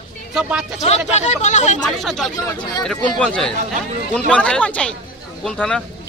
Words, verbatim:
সব বাচ্চা ছেলে মানুষরা জল খেতে পারছে না। এটা কোন পঞ্চায়েত? কোন পঞ্চায়েত? কোন থানা?